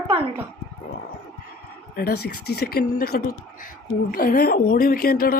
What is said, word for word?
എടാ sixty സെക്കൻഡിൻ്റെ cut എടാ ഓടി വെക്കാൻ